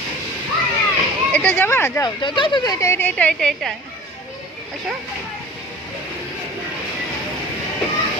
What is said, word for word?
এটা যাবা, যাও যাও যাও যাও, এটা এটা এটা এটা এটা আসো।